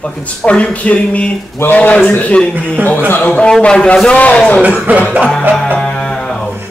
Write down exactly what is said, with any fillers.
Fucking, are you kidding me? Well, oh, are you it. kidding me? Oh, it's not over. Oh my god, no! Wow.